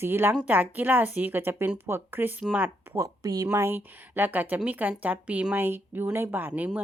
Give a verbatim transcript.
สีหลังจากกีฬาสีก็จะเป็นพวกคริสต์มาสพวกปีใหม่แล้วก็จะมีการจัดปีใหม่อยู่ในบ้านในเมือง